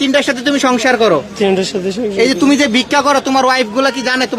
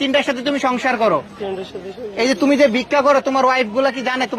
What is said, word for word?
তিনটার সাথে তুমি সংসার করো। এই যে তুমি যে ভিক্ষা করো তোমার ওয়াইফ গুলা কি জানে?